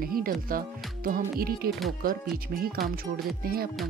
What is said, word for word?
नहीं डलता तो हम इरिटेट होकर बीच में ही काम छोड़ देते हैं, अपना